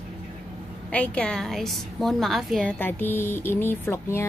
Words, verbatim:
Hai guys, mohon maaf ya tadi ini vlognya